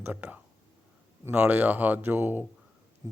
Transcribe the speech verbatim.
ਗੱਟਾ। ਨਾਲੇ ਆਹ ਜੋ